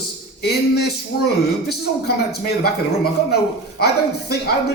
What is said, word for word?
in this room. This has all come back to me in the back of the room. I got no, I don't think, I really